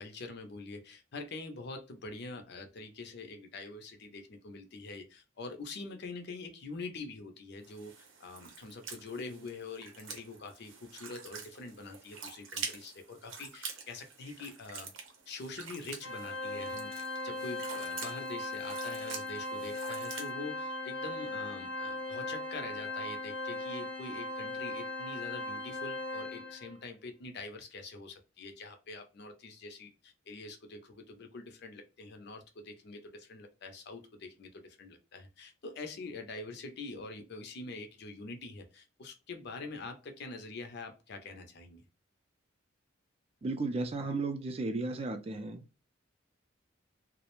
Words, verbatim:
Culture में बोलिए, हर कहीं बहुत बढ़िया अ, तरीके से एक डाइवर्सिटी देखने को मिलती है और उसी में कहीं न कहीं एक यूनिटी भी होती है जो अम, हम सबको जोड़े हुए है और ये कंट्री को काफ़ी खूबसूरत और डिफरेंट बनाती है दूसरी कंट्रीज़ से और काफ़ी कह सकते हैं कि अ, सोशली रिच बनाती है। हम जब कोई अ, बाहर देश से आता है उस देश को देखता है तो वो एकदम अ अ, भौचक्का रह जाता है ये देख के कि ये कोई एक कंट्री इतनी ज़्यादा ब्यूटीफुल और एक सेम टाइम पे इतनी डाइवर्स कैसे हो सकती है। जहाँ पे आप नॉर्थ ईस्ट जैसी एरियाज़ को देखोगे तो बिल्कुल डिफरेंट लगते हैं, नॉर्थ को देखेंगे तो डिफरेंट लगता है, साउथ को देखेंगे तो डिफरेंट लगता है। तो ऐसी अ, डाइवर्सिटी और इ इसी में एक जो यूनिटी है, उसके बारे में आपका क्या नज़रिया है? आप क्या कहना चाहेंगे? बिल्कुल, जैसा हम लोग जिस एरिया से आते हैं